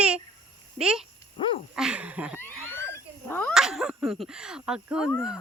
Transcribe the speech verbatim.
Di. Di. Aku